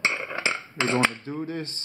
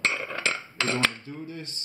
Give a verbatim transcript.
We're going to do this